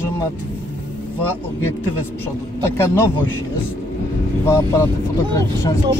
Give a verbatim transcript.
że ma dwa obiektywy z przodu. Taka nowość jest. Dwa aparaty fotograficzne z przodu.